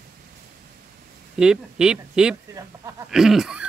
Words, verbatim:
Hip, hip, hip.